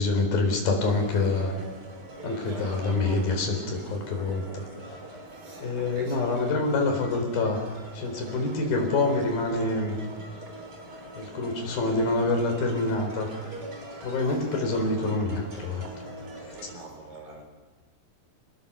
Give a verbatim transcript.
Ho intervistato anche, anche da, da Mediaset qualche volta. E, no, la vedremo bella facoltà, scienze politiche, un po' mi rimane il cruccio, insomma, di non averla terminata, probabilmente per l'esame di economia.